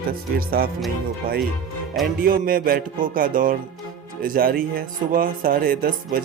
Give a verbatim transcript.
तस्वीर साफ नहीं हो पाई। एनडीओ में बैठकों का दौर जारी है। सुबह साढ़े दस बजे